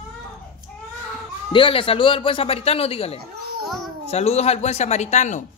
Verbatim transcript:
Dígale, saludos al buen samaritano, dígale. Saludos al buen samaritano.